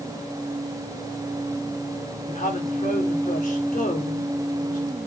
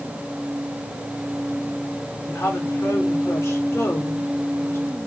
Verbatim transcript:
And having frozen for a stone,